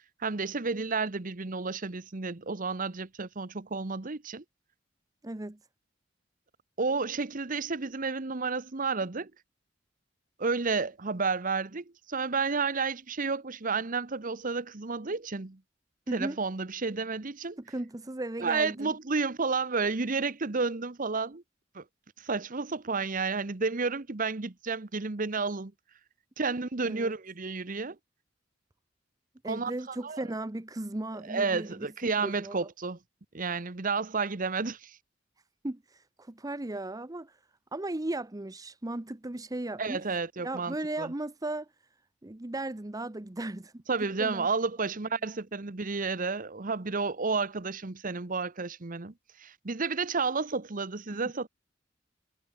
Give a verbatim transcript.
Hem de işte veliler de birbirine ulaşabilsin diye. O zamanlar cep telefonu çok olmadığı için. Evet. O şekilde işte bizim evin numarasını aradık. Öyle haber verdik. Sonra ben hala hiçbir şey yokmuş gibi. Annem tabii o sırada kızmadığı için, Hı hı. telefonda bir şey demediği için Sıkıntısız eve gayet geldin. mutluyum falan böyle. Yürüyerek de döndüm falan. Saçma sapan yani. Hani demiyorum ki ben gideceğim, gelin beni alın. Kendim dönüyorum Evet. yürüye yürüye. Ondan Evde çok sonra fena bir kızma ve evet, gerginlik kıyamet geliyor. koptu. Yani bir daha asla gidemedim. Kopar ya, ama ama iyi yapmış. Mantıklı bir şey Evet yapmış. evet, yok, Ya böyle mantıklı. yapmasa giderdin, daha da giderdin. Tabii canım, Gitmeden. alıp başımı her seferinde bir yere. Ha biri o, o arkadaşım senin, bu arkadaşım benim. Bizde bir de Çağla satılırdı. Size